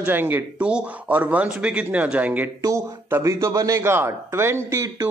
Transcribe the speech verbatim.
जाएंगे टू और वंस भी कितने आ जाएंगे टू, तभी तो बनेगा ट्वेंटी टू।